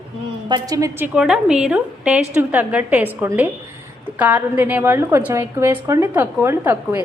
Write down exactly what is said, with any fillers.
పచ్చిమిర్చి కూడా మీరు టేస్ట్కి తగ్గట్టు వేసుకోండి. కారం తినేవాళ్ళు కొంచెం ఎక్కువ వేసుకోండి, తక్కువ వాళ్ళు తక్కువ